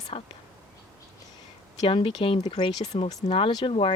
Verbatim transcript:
help. Fionn became the greatest and most knowledgeable warrior